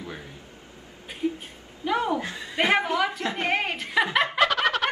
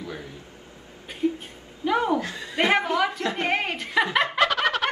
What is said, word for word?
No, they have all to the age.